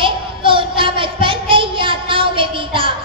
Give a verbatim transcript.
वो उनका बचपन कई यातनाओं में बीता।